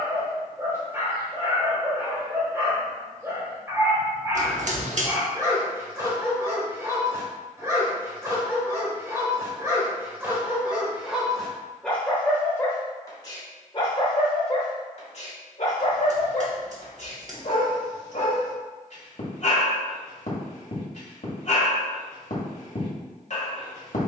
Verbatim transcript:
(no speech)